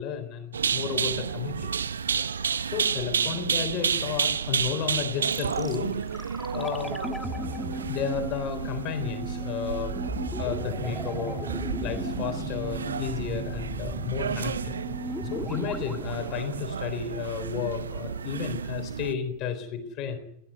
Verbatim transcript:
and more about the community. So electronic gadgets are, are no longer just a tool. Uh, they are the companions uh, uh, that make our lives faster, easier, and uh, more connected. So imagine uh, trying to study, uh, work, or even uh, stay in touch with friends